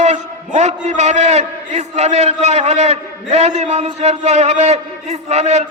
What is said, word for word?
মূর্তি পাবে, ইসলামের জয় হবে, মেহেদী মানুষের জয় হবে, ইসলামের